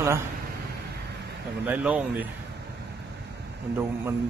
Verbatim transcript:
นะแต่มันได้โล่งดิมันดูมัน